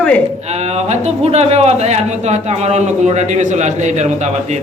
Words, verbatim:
হয়তো ফুড হবে আর মতো হয়তো আমার অন্য কোনোটা ডিমে চলে আসলে এটার মতো আবার দিয়ে